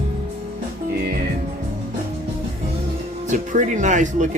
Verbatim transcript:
And it's a pretty nice looking